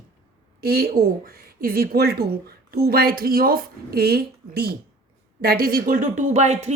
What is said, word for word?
A O is equal to two by three of A D. That is equal to two by three